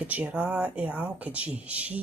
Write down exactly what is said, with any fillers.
Ke jira e au ke ji shi